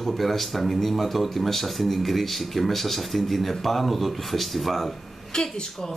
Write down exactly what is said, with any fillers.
Έχω περάσει τα μηνύματα ότι μέσα σε αυτήν την κρίση και μέσα σε αυτήν την επάνωδο του φεστιβάλ και της COVID